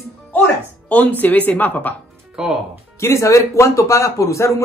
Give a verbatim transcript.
horas. once veces más, papá. Oh. ¿Quieres saber cuánto pagas por usar un